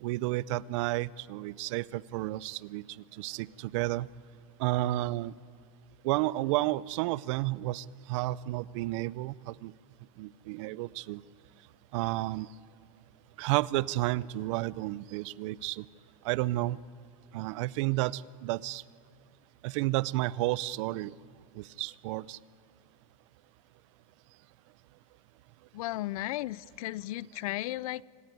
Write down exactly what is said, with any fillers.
We do it at night, so it's safer for us to be to, to stick together. Uh, one one of- some of them was have not been able has not been able to um, have the time to ride on this week. So I don't know. Uh, I think that's that's I think that's my whole story with sports. Well, nice, because you try like